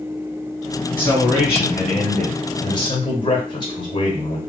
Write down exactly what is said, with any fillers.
Acceleration had ended, and a simple breakfast was waiting